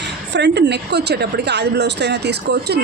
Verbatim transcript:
Front neck వచ్చేటప్పటికి ఆది బ్లౌజ్తో అయినా తీసుకోవచ్చు.